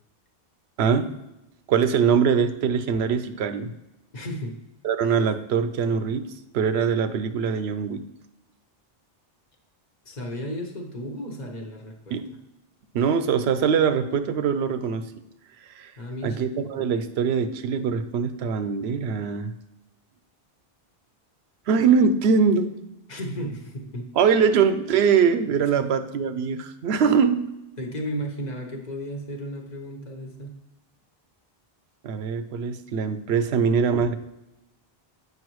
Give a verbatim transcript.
¿Ah? ¿Cuál es el nombre de este legendario sicario? Mataron al actor Keanu Reeves, pero era de la película de John Wick. ¿Sabía eso tú o sale la respuesta? Sí. No, o sea, o sea, sale la respuesta, pero lo reconocí. Ah, ¿A qué Mish. etapa de la historia de Chile corresponde esta bandera? Ay, no entiendo. Ay, le chonté. Era la patria vieja. ¿De qué me imaginaba que podía ser una pregunta de esa? A ver, ¿cuál es la empresa minera más